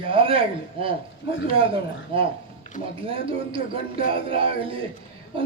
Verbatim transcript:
ಯಾರೇ ಆಗಲಿ ಮದುವೆ ಆದವ ಮೊದಲನೇದು ಒಂದು ಗಂಡ ಆದ್ರೆ ಆಗಲಿ